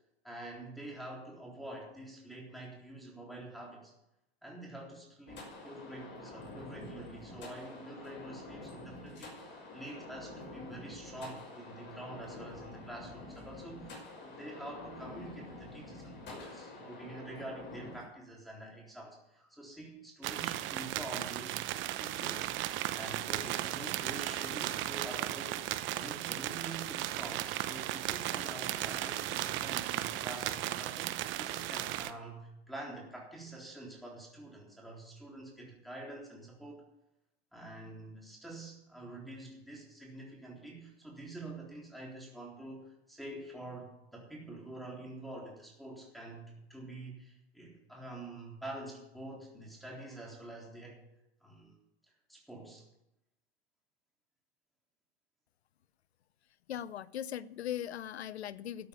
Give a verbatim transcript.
and they have to avoid these late night use of mobile habits, and they have to sleep irreg- sorry, irregularly. So I think irregular sleeps definitely leads us to be very strong in the ground as well as in the classrooms, and also they have to communicate with the teachers and coaches reg- regarding their practices and uh, exams. So see, students inform the teachers and coaches know their schedules, so otherwise if everything is strong, so teachers can have um, plan the practice sessions for the students, and also students get guidance and support, and stress uh, reduced this significantly. So these are all the things I just want to say for the people who are involved in the sports, can to, to be um, balanced both the studies as well as the um, sports. Yeah, what you said, we, uh, I will agree with